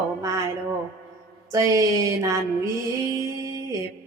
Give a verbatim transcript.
mai đồ chơi nà núi